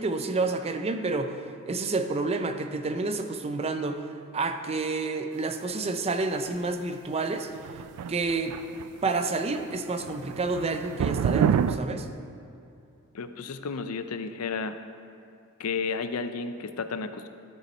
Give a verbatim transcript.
vos sí le vas a caer bien, pero ese es el problema, que te terminas acostumbrando a que las cosas se salen así más virtuales, que para salir es más complicado de alguien que ya está dentro, ¿sabes? Pero pues es como si yo te dijera que hay alguien que está tan acostumbrado